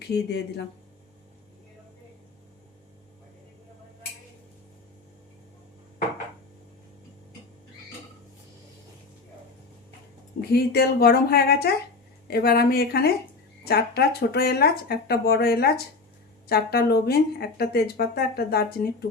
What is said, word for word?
ঘি দিয়ে দিলাম। ঘি তেল গরম হয়ে গেছে। এবার আমি এখানে চারটা ছোট এলাচ, একটা বড় এলাচ, চারটা লবঙ্গ, একটা তেজপাতা, একটা দারচিনির টুকরো